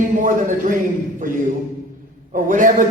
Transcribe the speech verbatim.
more than a dream for you, or whatever